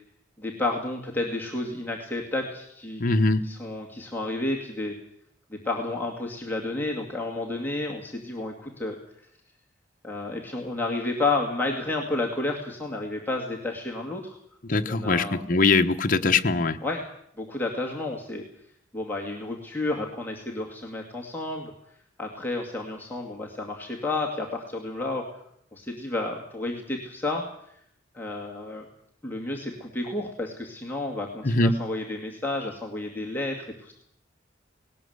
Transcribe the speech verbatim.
des pardons, peut-être des choses inacceptables qui qui qui Mmh. sont qui sont arrivées, puis des des pardons impossibles à donner. Donc à un moment donné, on s'est dit: «Bon écoute», heu heu et puis on on n'arrivait pas, malgré un peu la colère, tout ça, on n'arrivait pas à se détacher l'un de l'autre. Donc on D'accord, ouais, je comprends. a Oui, il y avait beaucoup d'attachement, ouais. ouais, beaucoup d'attachement. On s'est bon, bah, il y a eu une rupture, après on a essayé de se remettre ensemble. Après on s'est remis ensemble, bon, bah, ça marchait pas. Puis à partir de là, on s'est dit: «Bah, pour éviter tout ça, heu, le mieux c'est de couper court parce que sinon on va Mmh continuer à mh. s'envoyer des messages, à s'envoyer des lettres et tout ç»